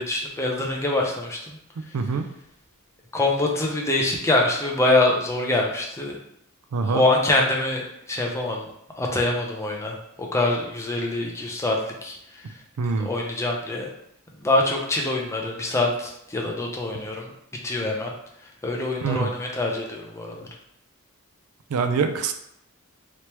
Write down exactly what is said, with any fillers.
düşünüp Elden Ring'e başlamıştım. Hı hı. Kombatı bir değişik gelmişti ve bayağı zor gelmişti. Aha. O an kendimi şey yapamadım, atayamadım oyuna. O kadar yüz elli iki yüz saatlik hmm. oynayacağım diye. Daha çok chill oyunları, bir saat ya da Dota oynuyorum. Bitiyor hemen. Öyle oyunları hmm. oynamayı tercih ediyorum bu aralar. Yani ya kıs